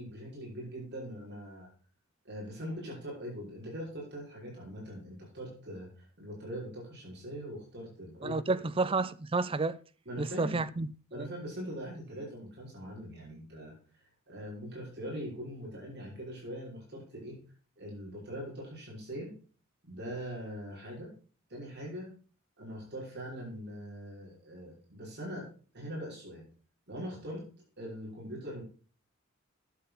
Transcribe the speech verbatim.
بشكل كبير جدًا أنا آآ بس أنا ما كنتش هاختار أيبود، أنت كده اخترت تلات حاجات عامةً، أنت اخترت آه، البطارية بالطاقة الشمسية واخترت انا قلت الأيبود. لك نختار خمس خمس حاجات. ما أنا لسه في فاهم، حاجتين. ما أنا فاهم، بس أنت ضيّعت تلاتة من خمسة يا معلم، يعني أنت آآ ممكن اختياري يكون متأني عن كده شوية، أنا اخترت إيه، البطارية بالطاقة الشمسية، ده حاجة. تاني حاجة أنا هاختار فعلًا آآ آآ بس أنا هنا بقى السؤال، لو أنا اخترت الكمبيوتر